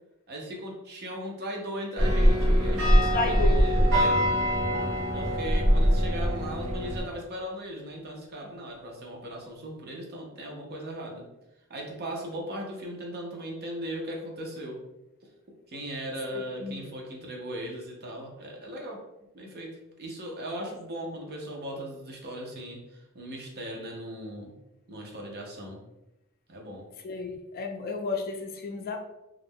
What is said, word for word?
Aí ficou, tinha um traidor entre a gente. E traidor. Porque quando eles chegaram lá, os bandidos já estavam esperando eles, né? Então eles ficaram, não, é pra ser uma operação surpresa, então tem alguma coisa errada. Aí tu passa boa parte do filme tentando também entender o que aconteceu. Quem era, quem foi que entregou eles e tal. É, é legal, bem feito. Isso eu acho bom quando o pessoal bota as histórias assim, um mistério, né, num, numa história de ação. É bom. Sei. É, eu gosto desses filmes